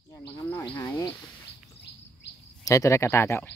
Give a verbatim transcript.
ยันมาทำหน่อยหายใช้ตัวได้กระตาเจ้า